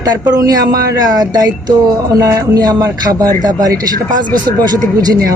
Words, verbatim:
তারপর উনি আমার দায়িত্ব, ওনার উনি আমার খাবার দাবার এটা সেটা পাঁচ বছর বয়সে বুঝে নেওয়া।